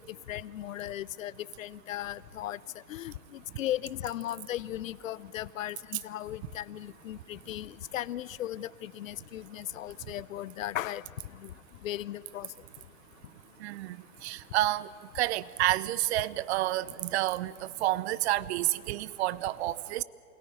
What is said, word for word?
different models, uh, different uh, thoughts. It's creating some of the unique of the persons, how it can be looking pretty. It can be show the prettiness, cuteness also about that by wearing the process. Um, correct. As you said, uh, the um, formals are basically for the office.